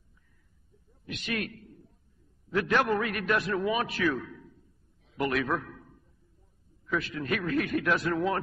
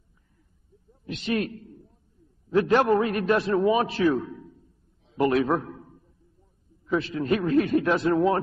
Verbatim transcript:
You see, the devil really doesn't want you, believer, Christian. He really doesn't want